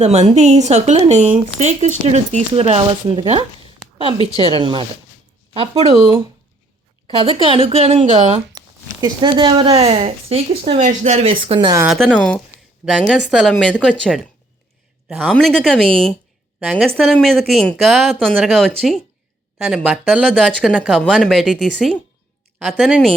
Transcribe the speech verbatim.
కొంతమంది సకులని శ్రీకృష్ణుడు తీసుకురావాల్సిందిగా పంపించారన్నమాట. అప్పుడు కథకు అనుగుణంగా కృష్ణదేవరాయ శ్రీకృష్ణ వేషధారి వేసుకున్న అతను రంగస్థలం మీదకి వచ్చాడు. రామలింగ కవి రంగస్థలం మీదకి ఇంకా తొందరగా వచ్చి తన బట్టల్లో దాచుకున్న కవ్వాన్ని బయటికి తీసి అతనిని